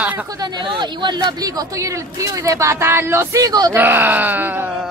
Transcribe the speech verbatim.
J N O, igual lo aplico, estoy en el trío y de patar los higos.